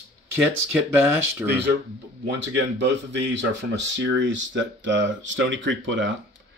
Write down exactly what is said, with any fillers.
kits, kit bashed? Or? These are, once again, both of these are from a series that uh, Stony Creek put out.